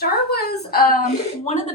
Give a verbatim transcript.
Star was um, one of the